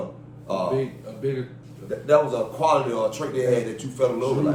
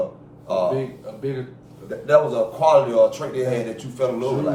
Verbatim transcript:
Uh, a big, a big, that, that was a quality or a trait they had that you fell in love with. Like,